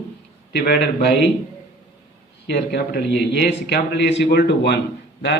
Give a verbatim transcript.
divided by here capital A. A is capital A is equal to one. There